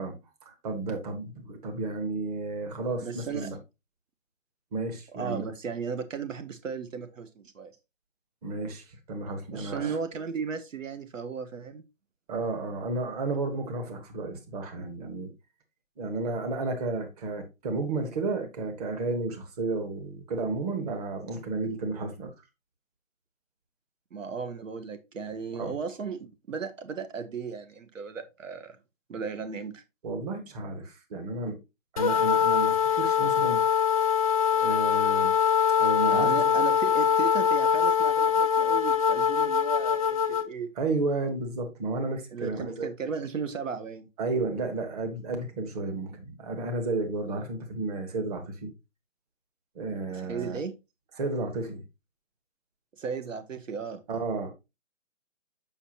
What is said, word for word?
آه. طب طب طب يعني خلاص بس مثلًا أنا بقى ماشي آه، يعني بس يعني أنا باتكلّم باحب style تامر حسني شوية. ماشي، تامر حسني خصوصًا إن أنا هو كمان بيمثّل يعني فهو فاهم؟ آه، آه، أنا أنا برضه ممكن أوافقك في الرأي الصراحة يعني يعني يعني أنا أنا أنا ك ك كمُجمل كده ك كأغاني وشخصية وكده عمومًا، أنا ممكن أميل لتامر حسني أكتر. ما آه، ما أنا باقول لك، يعني آه. هو أصلًا بدأ بدأ قد إيه يعني إمتى بدأ بدأ يغني إمتى؟ والله مش عارف، يعني أنا أنا أنا أنا ما أفتكرش مثلًا آآ أو ما يعني أعرفش أنا ابت ابتديت أت يعني فاهم أسمع تامر حسني أوي في ألبومه اللي هو يا بنت الإيه. أيوه بالضبط، ما هو أنا نفس اللي الكلام أنا كانت كانت زيك. تقريبًا ألفين وسبعة باين. أيوه، لأ، لأ، قبل قبل كده بشوية ممكن، أنا أنا زيك برضه، عارف أنت فيلم سيد العاطفي؟ سيد آآ الإيه؟ سيد العاطفي. سيد العاطفي آه. آه.